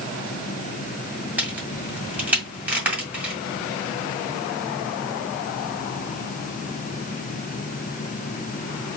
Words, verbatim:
(no speech)